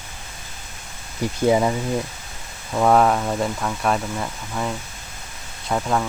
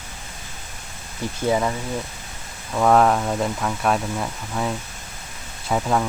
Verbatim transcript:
เพลียๆนะพี่เพราะว่าเราเดินทางไกลแบบนี้ทำให้ใช้พลัง